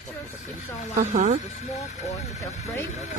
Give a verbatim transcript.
Pictures if someone uh-huh. wants to smoke or to have break.